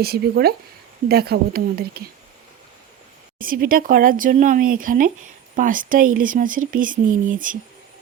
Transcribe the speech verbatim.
Recipe করে দেখাবো তোমাদেরকে। রেসিপিটা করার জন্য আমি এখানে পাঁচটা ইলিশ মাছের পিস নিয়ে নিয়েছি।